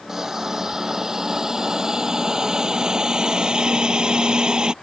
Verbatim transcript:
(no speech)